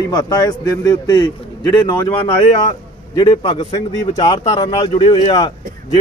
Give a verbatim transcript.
महत्ता इस दिन के उत्ते जिहड़े नौजवान आए आ, जिहड़े भगत सिंह दी विचारधारा नाल जुड़े हुए आ,